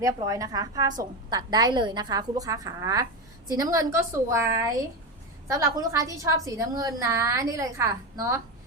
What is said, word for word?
เรียบร้อยนะคะผ้าส่งตัดได้เลยนะคะคุณลูกค้าขาสีน้ำเงินก็สวยสำหรับคุณลูกค้าที่ชอบสีน้ำเงินนะนี่เลยค่ะเนาะ